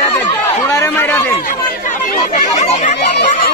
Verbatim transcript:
মাইরা দেন।